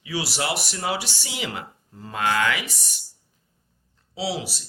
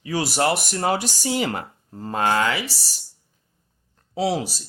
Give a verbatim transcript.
e usar o sinal de cima, mais onze.